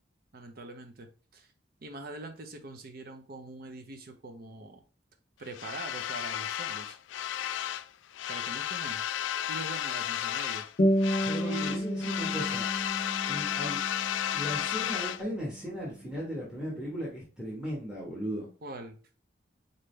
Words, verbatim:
lamentablemente. Y más adelante se consiguieron con un edificio como preparado para los zombies. Para que no tengan. Y los van a dar ellos. La escena, hay una escena al final de la primera película que es tremenda, boludo. ¿Cuál?